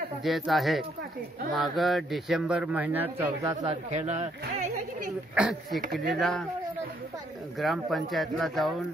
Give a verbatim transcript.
देत आहे। माग डिसेंबर महिन्यात चौदा तारखेला चिखलीला ग्रामपंचायतला जाऊन